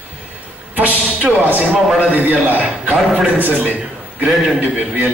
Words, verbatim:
first ಆ cinema ಮಾಡೋದು ಇದೆಯಲ್ಲ, ಕಾನ್ಫಿಡೆನ್ಸ್ ಅಲ್ಲಿ ಗ್ರೇಟ್ ಅಂಡ್ ರಿಯಲ್